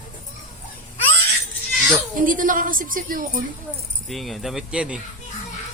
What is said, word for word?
Hindi to nakakasip-sip yung kulo. Hindi nga, damit yan eh.